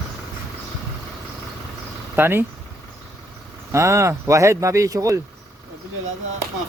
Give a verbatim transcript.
Tani? Ah, Wahed, mabi syukol.